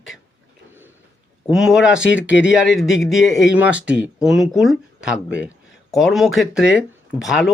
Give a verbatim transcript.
কুম্ভ রাশির কেরিয়ারের দিক দিয়ে এই মাসটি অনুকূল থাকবে। কর্মক্ষেত্রে ভালো